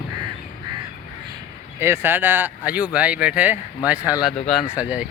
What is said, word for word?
ये साडा अयूब भाई बैठे माशाल्लाह दुकान सजाई।